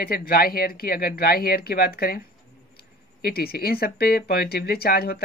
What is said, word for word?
थे dry hair की, अगर ड्राई हेयर की बात करें ई टी सी, इन सब पे पॉजिटिवली चार्ज होता